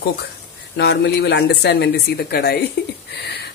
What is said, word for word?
cook normally will understand when they see the kadai.